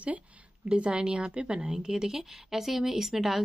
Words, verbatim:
से डिज़ाइन यहाँ पे बनाएंगे। देखें ऐसे हमें इसमें डाल